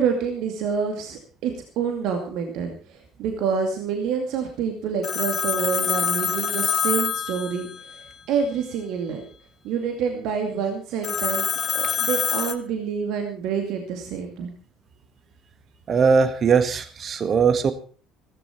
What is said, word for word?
Protein deserves its own documentary because millions of people across the world are living the same story every single night. United by one sentence, they all believe and break at the same time. Uh, yes. So, uh, so